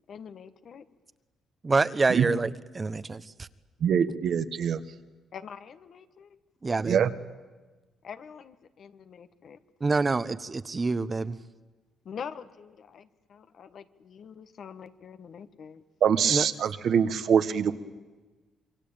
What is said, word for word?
In the Matrix? What? Yeah, you're like in the Matrix. Yeah, yeah, Jill. Am I in the Matrix? Yeah, babe. Yeah. Everyone's in the Matrix. No, no, it's it's you, babe. No, dude, I sound I, like you sound like you're in the Matrix. I'm No. I'm sitting four feet away.